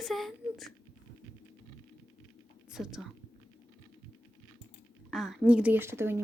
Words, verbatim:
Prezent. Co to? A, nigdy jeszcze tego nie